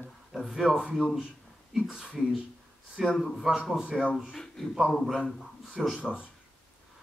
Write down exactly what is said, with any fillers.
a Veo Filmes e que se fez, sendo Vasconcelos e Paulo Branco seus sócios.